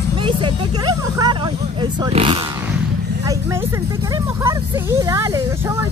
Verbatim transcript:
Me dicen, ¿te querés mojar? Ay, el sol. Ay, me dicen, ¿te querés mojar? Sí, dale, yo voy.